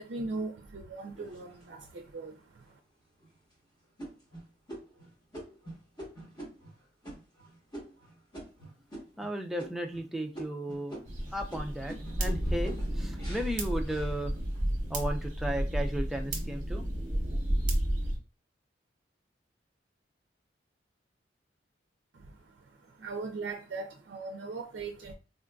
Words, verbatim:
Let me know if you want to learn basketball. I will definitely take you up on that. And hey, maybe you would uh, want to try a casual tennis game too. I would like that. I never played tennis.